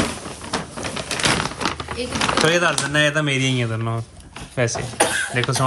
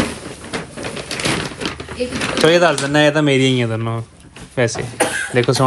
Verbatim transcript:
तो ये दस दिन ये तो मेरी ही है दोनों वैसे देखो